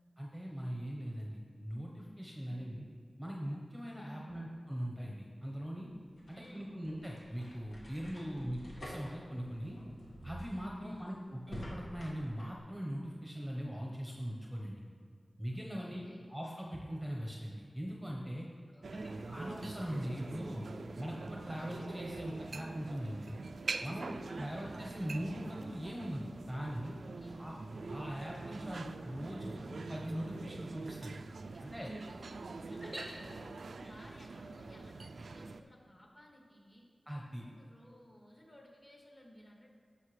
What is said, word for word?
అంటే మనం ఏం లేదండి. నోటిఫికేషన్‌లని మనకి ముఖ్యమైన యాప్‌లంటూ కొన్నుంటాయండి. అందులోని అంటే కొన్ని కొన్ని ఉంటాయి. మీకు పేర్లు మీకు తెలిసే ఉంటాయి కొన్ని కొన్ని. అవి మాత్రం మనకు ఉపయోగపడుతున్నాయని మాత్రమే నోటిఫికేషన్‌లనేవి ఆన్ చేసుకొని ఉంచుకోవాలండి. మిగిలినవన్నీ ఆఫ్‌లో పెట్టుకుంటేనే బెస్ట్ అండి. ఎందుకు అంటే అనవసరమండి. ఇప్పుడు మనకొక ట్రావెల్ చేసే ఒక యాప్ ఉంటుందండి. మనం ట్రావెల్ చేసే మూడ్ ఉండదు, ఏముండదు. కానీ ఆ ఆ యాప్ నుంచి ఆళ్ళకి రోజు పది నోటిఫికేషన్స్ వస్తాయి. అంటే పాపానికి అది. రోజు నోటిఫికేషన్‌లు మీరన్నట్టు